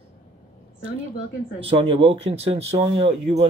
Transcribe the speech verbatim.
Sonia Wilkinson. Sonia Wilkinson. Sonia, you were